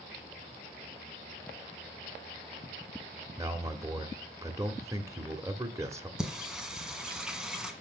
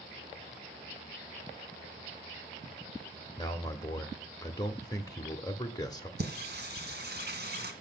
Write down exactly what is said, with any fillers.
Now, my boy, I don't think you will ever guess how